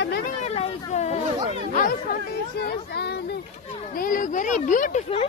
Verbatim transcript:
Many like uh, house foundations and they look very beautiful.